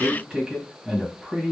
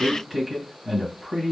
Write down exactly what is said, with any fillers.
big ticket and a pretty